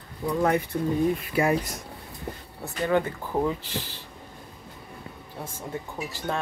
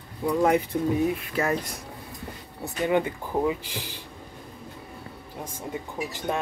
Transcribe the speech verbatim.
One life to live, guys. I was never on the coach. I was on the coach now.